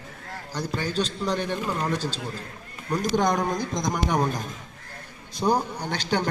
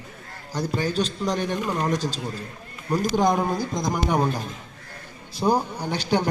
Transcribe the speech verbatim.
అది ప్రైజ్ వస్తుందా లేదని మనం ఆలోచించకూడదు. ముందుకు రావడం అనేది ప్రథమంగా ఉండాలి. So next time